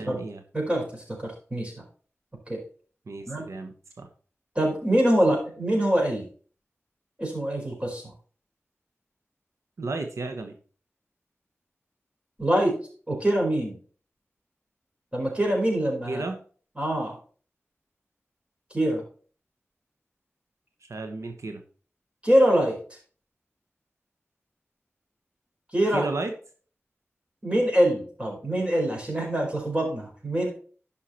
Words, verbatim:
طب فنية. ذكرت افتكرت ميسا. أوكي. ميسا تمام. جامد صح. طب مين هو مين هو ال اسمه ايه في القصة؟ لايت يا قلبي. لايت وكيرا مين؟ لما كيرا مين لما كيرا اه كيرا مش عارف مين كيرا. كيرا لايت كيرا كيرا لايت. مين ال طب مين ال عشان احنا اتلخبطنا. مين